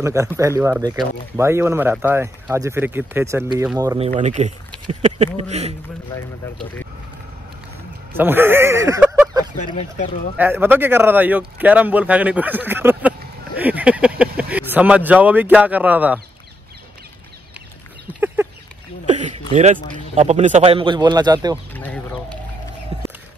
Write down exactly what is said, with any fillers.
कर पहली बार देखे भाई उनमें रहता है। आज फिर कितने चल रही है मोर नहीं बन के बताओ क्या कर रहा था, यो कैरम बोल फेंकने की कोशिश कर रहा था। समझ जाओ अभी क्या कर रहा था। नीरज आप अपनी सफाई में कुछ बोलना चाहते हो? नहीं ब्रो।